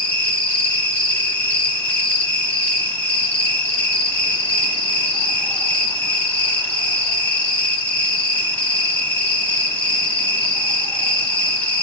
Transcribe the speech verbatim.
(no speech)